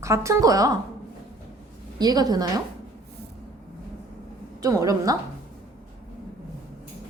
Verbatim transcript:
같은 거야. 이해가 되나요? 좀 어렵나?